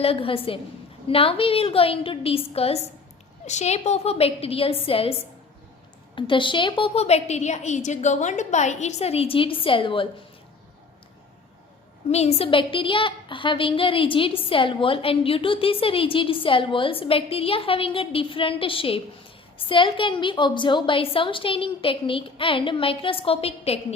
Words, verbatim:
અલગ હશે. નાઉ we will going to discuss shape of a bacterial cells. The shape of a bacteria is governed by its rigid cell wall. Means bacteria having a rigid cell wall, and due to this rigid cell walls, bacteria having a different shape. Cell can be observed by some staining technique and microscopic technique.